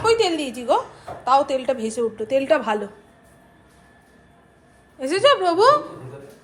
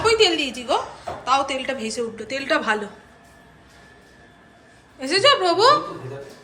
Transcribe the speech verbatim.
ওই তেল দিয়েছি গো, তাও তেলটা ভেসে উঠলো, তেলটা ভালো। এসেছো প্রভু?